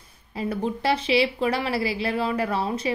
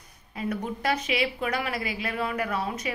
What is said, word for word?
and బుట్ట shape కూడా మనకి రెగ్యులర్గా ఉండే రౌండ్ షేప్